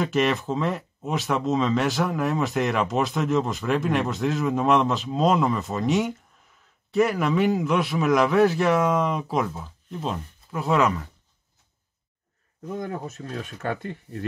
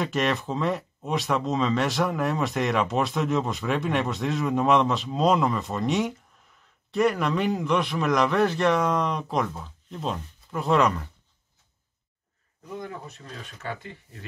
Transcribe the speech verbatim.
Και εύχομαι όσοι θα μπούμε μέσα να είμαστε ιεραπόστολοι όπως πρέπει, mm. να υποστηρίζουμε την ομάδα μας μόνο με φωνή και να μην δώσουμε λαβές για κόλπα. Λοιπόν, προχωράμε. Εδώ δεν έχω σημειώσει κάτι.